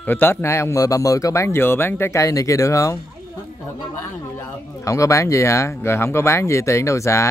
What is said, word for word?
Rồi Tết nay ông Mười bà Mười có bán dừa bán trái cây này kia được không? Không có bán gì đâu. Không có bán gì hả? Rồi không có bán gì tiền đâu xài.